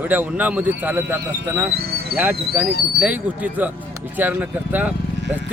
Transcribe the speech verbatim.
एवढ्या उन्हामध्ये चालत जात असताना या ठिकाणी कुठल्याही गोष्टीचं विचार न करता रस्ते